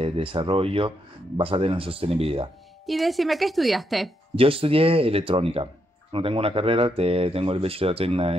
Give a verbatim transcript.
desarrollo basada en la sostenibilidad. Y decime, ¿qué estudiaste? Yo estudié electrónica. No tengo una carrera, te, tengo el bachillerato en,